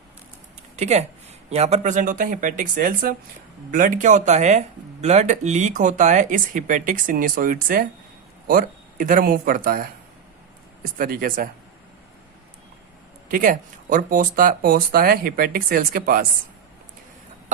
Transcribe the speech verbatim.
ठीक है, यहाँ पर प्रेजेंट होते हैं हिपेटिक सेल्स। ब्लड क्या होता है, ब्लड लीक होता है इस हिपेटिक सिनुसॉइड से और इधर मूव करता है इस तरीके से, ठीक है, और पहुंचता पहुंचता है हिपेटिक सेल्स के पास।